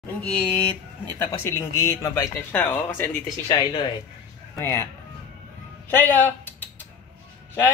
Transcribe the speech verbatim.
Linggit. Ito po si Linggit. Mabait na siya, oh. Kasi andito si Shiloh, eh. Maya. Shiloh!